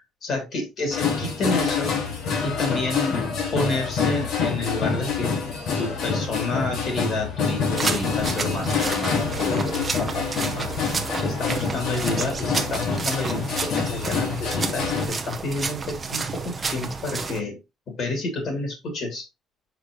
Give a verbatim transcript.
O sea, que, que se quiten eso y también ponerse en el lugar de que tu persona querida, tu hijo, tu hija, tu hermano, tu hermano, se está buscando ayuda y se está buscando ayuda, necesita, se te está pidiendo un poco de tiempo para que operes y tú también escuches.